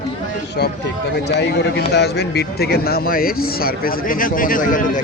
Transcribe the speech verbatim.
সব ঠিক। তবে যাই করে কিনতে আসবেন বিট থেকে নামায়ে সারফেস একদম সমান জায়গাতে